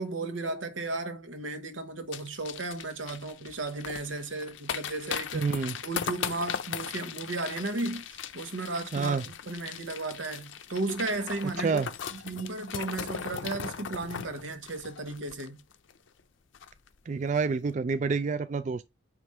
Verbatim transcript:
वो बोल भी रहा था कि यार मेहंदी का मुझे बहुत शौक है, और मैं चाहता हूँ अपनी शादी में ऐसे ऐसे, मतलब जैसे हम्म। एक उल चूल माँ मूवी मूवी आ रही है ना अभी, उसमें राजकुमार हाँ। अपनी मेहंदी लगवाता है, तो उसका ऐसा ही मन है अच्छा। थीम पर। तो मैं सोच रहा था यार इसकी प्लानिंग कर दें अच्छे से तरीके से। ठीक है ना भाई, बिल्कुल करनी पड़ेगी यार, अपना दोस्त